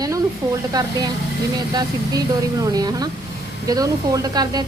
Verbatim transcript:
ਇਹਨਾਂ ਨੂੰ ਫੋਲਡ ਕਰਦੇ ਆ, ਜਿਵੇਂ ਇਦਾਂ ਸਿੱਧੀ ਡੋਰੀ ਬਣਾਉਣੀ ਆ ਹਨਾ। ਜਦੋਂ ਉਹਨੂੰ ਫੋਲਡ ਕਰਦੇ ਆ